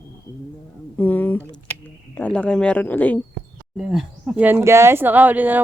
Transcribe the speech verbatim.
Hmm. Kala kayo meron uling. Yan guys, nakahuli na